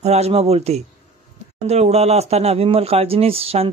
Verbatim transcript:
राजमा बोलते. चंद्र उडाला असताना विमल काळजीने शांत